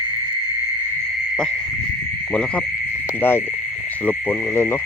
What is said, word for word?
ไปหมดแล้วครับได้สรุปผลกันเลยเนาะ